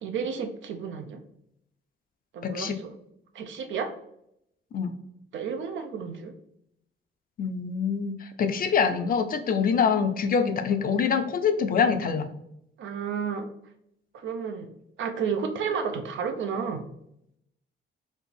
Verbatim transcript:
이백이십 기분 아니야? 나 백십. 몰랐어. 백십이야? 응. 나 일본만 그런 줄. 음, 백십이 아닌가? 어쨌든 우리랑 규격이 다, 그러니까 우리랑 콘센트 모양이 달라. 아, 그러면, 아, 그 호텔마다 또 다르구나.